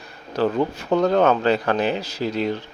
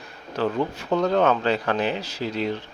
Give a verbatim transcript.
তো রুফ ফ্লোরেও আমরা এখানে সিঁড়ির